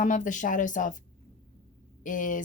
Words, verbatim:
Some of the shadow self is